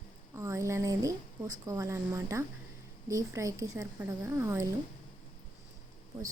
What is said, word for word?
Oil అనేది పోసుకోవాలన్నమాట. Deep ఫ్రైకి సరిపడగా ఆయిల్